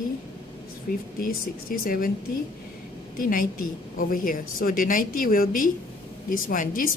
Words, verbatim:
fifty, sixty, seventy, eighty, ninety over here. So the ninety will be this one. This